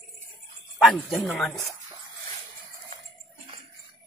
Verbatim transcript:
panjenengan sabar.